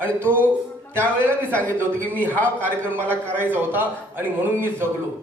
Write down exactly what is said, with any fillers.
आणि तो त्यावेळेला मी सांगितलं होतं की मी हा कार्यक्रम मला करायचा होता आणि म्हणून मी जगलो.